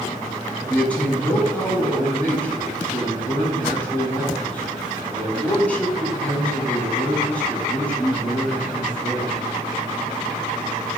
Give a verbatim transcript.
Yet in no power or reach to record natural laws. Our Lordship depends on the words of which we learn and form.